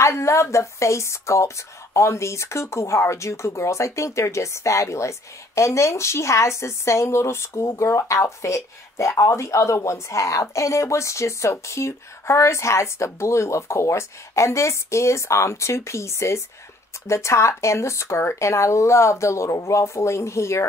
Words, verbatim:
I love the face sculpts on these Kuku Harajuku girls. I think they're just fabulous. And then she has the same little schoolgirl outfit that all the other ones have. And it was just so cute. Hers has the blue, of course. And this is um two pieces, the top and the skirt. And I love the little ruffling here.